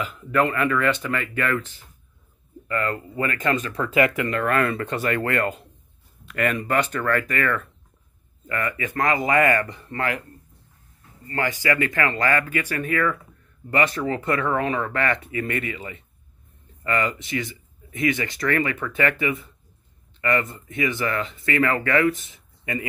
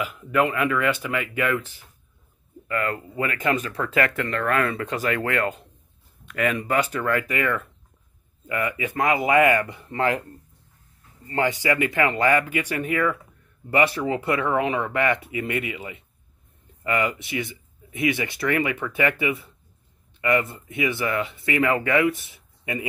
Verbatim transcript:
don't underestimate goats uh, when it comes to protecting their own, because they will. And Buster right there, uh, if my lab, my my seventy pound lab gets in here, Buster will put her on her back immediately. Uh, she's he's extremely protective of his uh, female goats. And